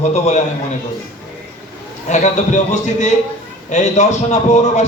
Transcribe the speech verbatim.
হতো বলে আমি মনে করি। একান্ত প্রিয় উপস্থিতি, এই দর্শনা পৌরবাসী